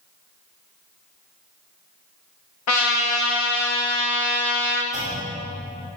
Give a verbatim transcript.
(no speech)